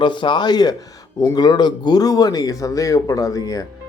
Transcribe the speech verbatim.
சாய உங்களோட குருவை நீங்கள் சந்தேகப்படாதீங்க.